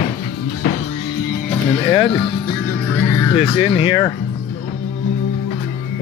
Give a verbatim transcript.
And Ed is in here